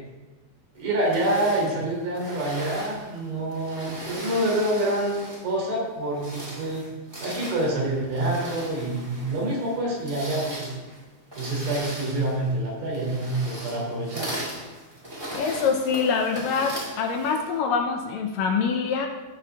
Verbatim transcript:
ir allá y salir de antro allá, no, pues no le veo gran cosa porque pues, aquí puedes salir de antro y lo mismo pues, y allá pues, pues está exclusivamente la playa, ¿no? Para aprovechar. Eso sí, la verdad, además como vamos en familia,